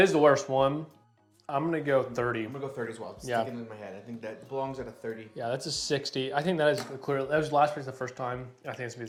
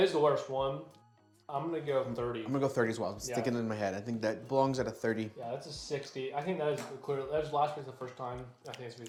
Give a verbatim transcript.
This is the worst one. I'm gonna go thirty. I'm gonna go thirty as well. It's yeah. sticking in my head. I think that belongs at a thirty. Yeah, that's a sixty. I think that is clear. That was last week the first time. I think it's gonna